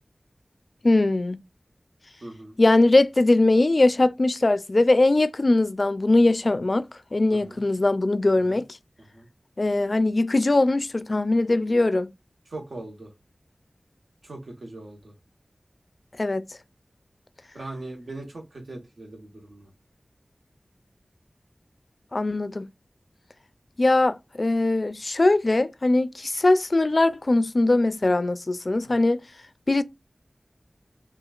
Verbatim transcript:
Hmm. Hı hı. Yani reddedilmeyi yaşatmışlar size ve en yakınınızdan bunu yaşamak, en Hı hı. yakınınızdan bunu Hı hı. görmek, Hı hı. e, hani yıkıcı olmuştur tahmin edebiliyorum. Çok oldu. Çok yıkıcı oldu. Evet. Ve hani beni çok kötü etkiledi bu durumlar. Anladım. Ya e, şöyle hani kişisel sınırlar konusunda mesela nasılsınız? Hani biri